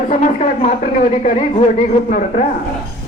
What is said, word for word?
ಸಂಸ್ಕಾರಕ್ಕೆ ಮಾತ್ರ ನೀವು ಅಧಿಕಾರಿ ಡಿ ಗ್ರೂಪ್ನವ್ರ ಹತ್ರ